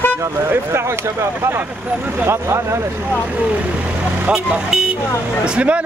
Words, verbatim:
يلا افتحوا يا شباب خلاص. اطلع اطلع سليمان.